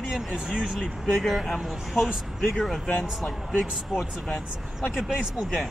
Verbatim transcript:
Stadium is usually bigger and will host bigger events like big sports events, like a baseball game.